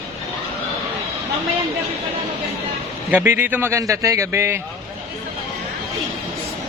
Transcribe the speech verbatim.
Mamayang gabi pala maganda. Gabi dito maganda, te, gabi.